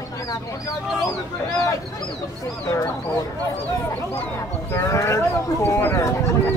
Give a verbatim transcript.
Third quarter. Third quarter.